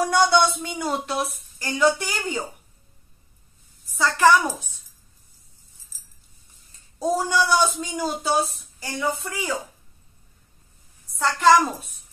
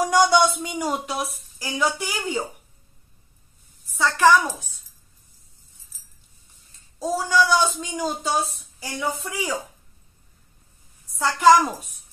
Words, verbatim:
uno o dos minutos en lo tibio. Sacamos. Uno o dos minutos en lo frío. Sacamos.